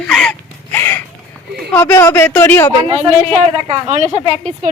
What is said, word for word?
হবে হবে তোরই হবে। অনেক প্র্যাকটিস